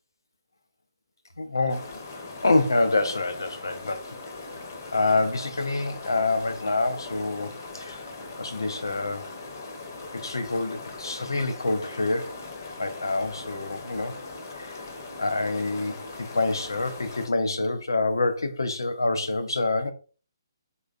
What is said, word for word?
Oh, yeah, that's right. That's right. But uh, basically, uh, right now, so as this, uh, it's really cold. It's really cold here right now. So you know, I keep myself, we keep myself, uh, we keep myself, ourselves, uh,